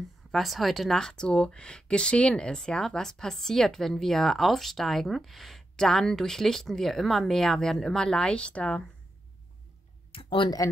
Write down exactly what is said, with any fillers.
was heute Nacht so geschehen ist, ja, was passiert, wenn wir aufsteigen, dann durchlichten wir immer mehr, werden immer leichter und